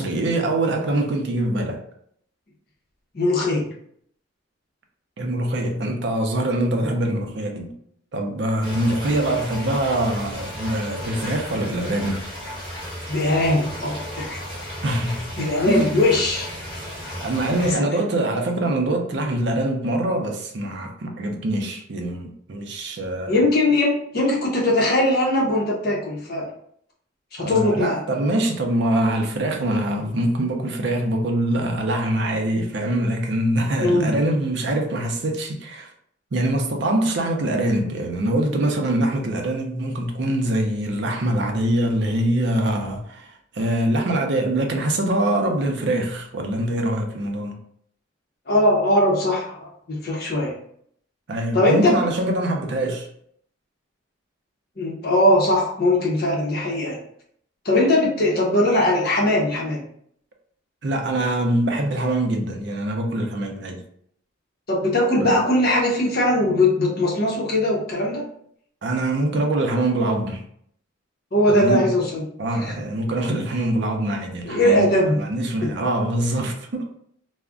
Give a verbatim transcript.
ايه اول اكله ممكن تيجي في بالك؟ ملوخية. الملوخيه، انت الظاهر ان انت بتحب الملوخيه دي. طب آه، الملوخيه بقى بتحبها آه، بالفراخ ولا بالارانب؟ بإهانة اه بإهانة وش. مع اني انا دقت على فكره، انا دقت لحم الارانب مره بس ما ما عجبتنيش يعني، مش يمكن يم- يمكن كنت بتتخيل الأرنب وأنت بتاكل فمش آه هتظبط لا. معاك. طب ماشي، طب ما على الفراخ ما انا ممكن باكل فراخ، باكل لحم عادي فاهم، لكن مم. الارانب مش عارف، ما حسيتش يعني، ما استطعمتش لحمة الأرانب. يعني أنا قلت مثلا لحمة الأرانب ممكن تكون زي اللحمة العادية اللي هي آه، اللحمة العادية، لكن حسيتها أقرب للفراخ. ولا أنت إيه رأيك في الموضوع ده؟ اه أقرب صح للفراخ شوية. طب أيوة، أنت يمكن علشان كده ما حبيتهاش. اه صح ممكن فعلا دي حقيقة. طب أنت بت... طب بقول لك على حاجة، الحمام الحمام لا، أنا بحب الحمام جدا، يعني أنا باكل الحمام عادي. طب بتاكل بقى ب- كل حاجة فيه فعلا وبتمصمصه كده والكلام ده؟ أنا ممكن آكل الحمام بالعظم. هو ده اللي أنا عايز تمام. أوصله. اه يعني ممكن آكل الحمام بالعظم عادي، من غير الحمام ما أدب. عنديش مانع. اه بالظبط.